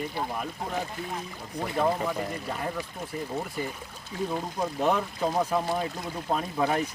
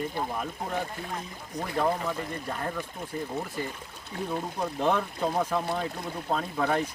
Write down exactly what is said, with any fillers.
કે વાલપુરાથી ઊણ જવા માટે જે જાહેર રસ્તો છે, રોડ છે, એ રોડ ઉપર દર ચોમાસામાં એટલું બધું પાણી ભરાય છે.